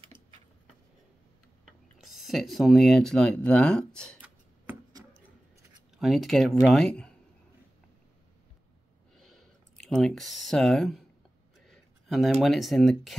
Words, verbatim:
Sits on the edge like that. I need to get it right, like so, and then when it's in the